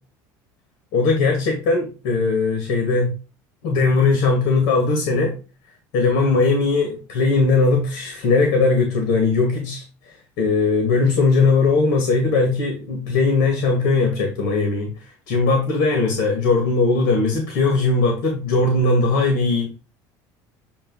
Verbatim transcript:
O da gerçekten e, şeyde o Denver'ın şampiyonluk aldığı sene eleman Miami'yi play-in'den alıp finale kadar götürdü. Hani Jokic e, bölüm sonu canavarı olmasaydı belki play-in'den şampiyon yapacaktı Miami'yi. Jim Butler da yani mesela Jordan'ın oğlu denmesi playoff Jim Butler Jordan'dan daha iyi